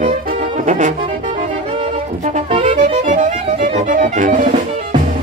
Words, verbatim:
(no speech)